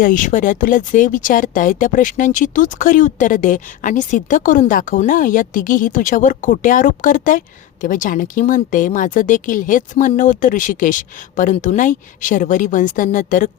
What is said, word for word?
ऐश्वर्या, तुला जे विचारताय त्या प्रश्नांची तूच खरी उत्तरं दे आणि सिद्ध करून दाखव ना. या तिघीही तुझ्यावर खोटे आरोप करताय. तेव्हा जानकी म्हणते, माझं देखील हेच म्हणणं होतं ऋषिकेश, परंतु नाही, शर्वरी वंशनं तर